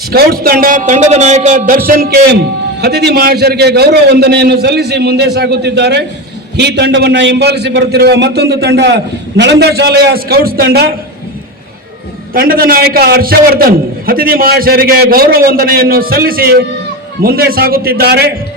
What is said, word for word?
Scouts ತಂಡ ತಂಡದ ನಾಯಕ ದರ್ಶನ್ ಕೆಎಂ ಅತಿಥಿ ಮಹಾಶಯರಿಗೆ ಗೌರವ ವಂದನೆಯನ್ನು ಸಲ್ಲಿಸಿ ಮುಂದೆ ಸಾಗುತ್ತಿದ್ದಾರೆ. ಈ ತಂಡವನ್ನು ಹಿಂಬಾಲಿಸಿ ಬರುತ್ತಿರುವ ಮತ್ತೊಂದು ತಂಡ ನಳಂದ ಶಾಲೆಯ ಸ್ಕೌಟ್ಸ್ ತಂಡ. ತಂಡದ ನಾಯಕ ಹರ್ಷವರ್ಧನ್ ಅತಿಥಿ ಮಹಾಶಯರಿಗೆ ಗೌರವ ವಂದನೆಯನ್ನು ಸಲ್ಲಿಸಿ ಮುಂದೆ ಸಾಗುತ್ತಿದ್ದಾರೆ.